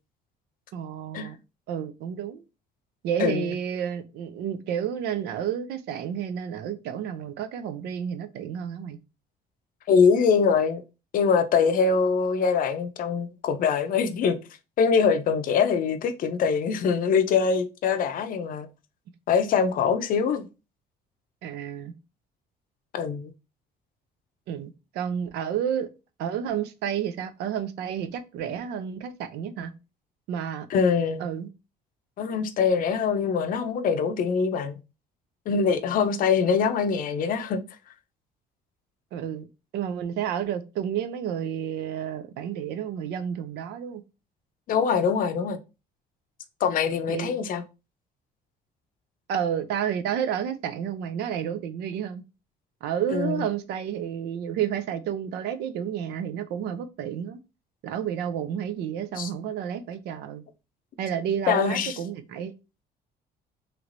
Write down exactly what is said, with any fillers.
Ồ, ừ cũng đúng. Vậy thì Ừ. ừ, ừ, kiểu nên ở khách sạn hay nên ở chỗ nào mình có cái phòng riêng thì nó tiện hơn hả mày? Thì dĩ nhiên rồi, nhưng mà tùy theo giai đoạn trong cuộc đời mình. Giống như hồi còn trẻ thì tiết kiệm tiền đi chơi cho đã, nhưng mà phải kham khổ xíu. À, Ừ. ừ. Còn ở ở homestay thì sao? Ở homestay thì chắc rẻ hơn khách sạn nhất hả? Mà Ừ. ừ, Có homestay rẻ hơn nhưng mà nó không có đầy đủ tiện nghi bằng. Ừ, thì homestay thì nó giống ở nhà vậy đó. ừ. Nhưng mà mình sẽ ở được chung với mấy người ờ, bản địa đúng không? Người dân vùng đó đúng không? Đúng rồi, đúng rồi, đúng rồi. Còn mày thì mày thấy như Thì sao? ừ, tao thì tao thích ở khách sạn hơn mày, nó đầy đủ tiện nghi hơn. Ở Ừ. homestay thì nhiều khi phải xài chung toilet với chủ nhà thì nó cũng hơi bất tiện á, lỡ bị đau bụng hay gì á xong không có toilet phải chờ, hay là đi lâu Trời. quá cái cũng ngại.